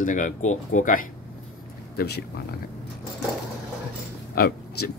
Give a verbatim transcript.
那个锅锅盖，对不起，把它拿开。呃，